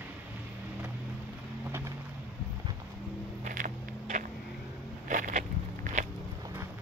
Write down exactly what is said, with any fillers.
(no speech)